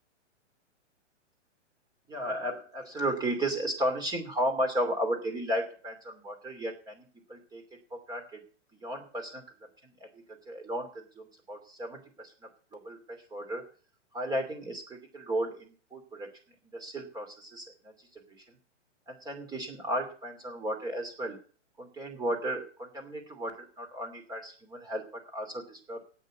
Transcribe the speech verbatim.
Yeah, ab- absolutely. It is astonishing how much of our daily life depends on water, yet many people take it for granted. Beyond personal consumption, agriculture alone consumes about seventy percent of global fresh water, highlighting its critical role in food production, industrial processes, energy generation, and sanitation all depends on water as well. Contained water, contaminated water not only affects human health but also disrupts